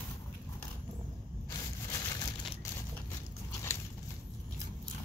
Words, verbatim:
(no speech)